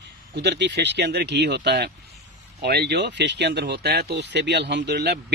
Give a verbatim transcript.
कुदरती फिश के अंदर घी होता है, ऑयल जो फिश के अंदर होता है, तो उससे भी अल्हम्दुलिल्लाह